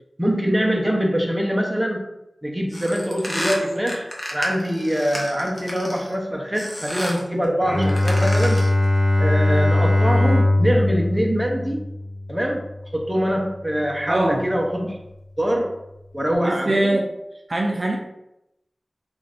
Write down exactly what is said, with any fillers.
ممكن نعمل جنب البشاميل مثلًا نجيب زي ما أنت قُلت دلوقتي فراخ، أنا عندي عندي هنا أربع خمس فرخات، خلّينا نجيب أربعة فرخات مثلًا آآ نقطّعهم نعمل اتنين مندي تمام، أحطّهم أنا في حلة آه. كده وأحط خضار وأروّق بس عليهم. هن هن